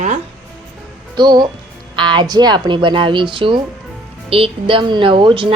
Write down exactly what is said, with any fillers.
તો આજે આપણે બનાવીશું એકદમ નવો જ